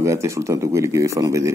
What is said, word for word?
Guardate soltanto quelli che vi fanno vedere